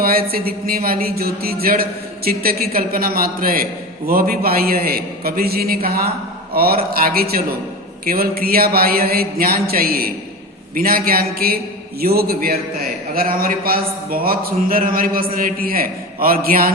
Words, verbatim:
कवायद से दिखने वाली ज्योति जड़ चित्त की कल्पना मात्र है, वह भी बाह्य है। कबीर जी ने कहा और आगे चलो, केवल क्रिया बाह्य है, ज्ञान चाहिए, बिना ज्ञान के योग व्यर्थ है। अगर हमारे पास बहुत सुंदर हमारी पर्सनैलिटी है और ज्ञान